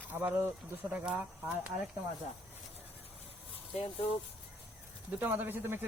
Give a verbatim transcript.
আবারও দুশো টাকা আর আরেকটা মাজা, কিন্তু দুটো মাজা বেশি তুমি